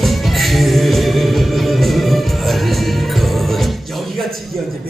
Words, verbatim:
그 발걸음 여기가 드디어 이제